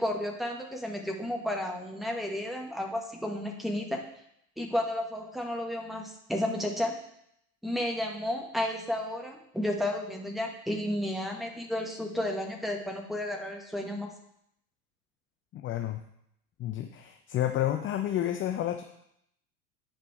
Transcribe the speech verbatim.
corrió tanto que se metió como para una vereda, algo así como una esquinita, y cuando la fue a buscar no lo vio más. Esa muchacha me llamó a esa hora, yo estaba durmiendo ya, y me ha metido el susto del año que después no pude agarrar el sueño más. Bueno, yo- si me preguntas a mí, yo hubiese dejado la